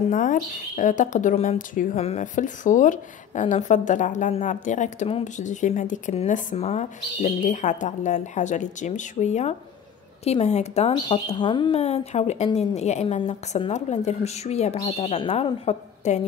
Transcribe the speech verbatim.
النار تقدروا ما تشويوهم في الفور. انا نفضل على النار ديريكتومون باش تجي فيهم هذيك النسمه المليحه تاع الحاجه اللي تجي مشويه. كيما هكذا نحطهم، نحاول اني يا اما نقص النار ولا نديرهم شويه بعد على النار ونحط تاني